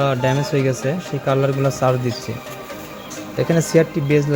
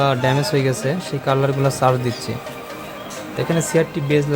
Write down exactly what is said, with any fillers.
Damage হয়ে গেছে, সেই কালারগুলো সার্চ দিচ্ছি। এখানে সিআরটি বেজ